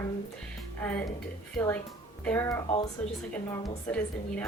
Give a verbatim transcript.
and feel like they're also just like a normal citizen, you know?